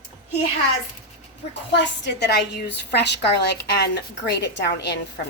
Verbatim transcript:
he has requested that I use fresh garlic and grate it down in from